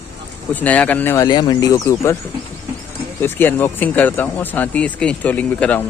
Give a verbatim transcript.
कुछ नया करने वाले हैं मंडिगो के ऊपर, तो इसकी अनबॉक्सिंग करता हूँ और साथ ही इसके इंस्टॉलिंग भी कराऊंगा।